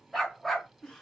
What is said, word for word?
(no speech)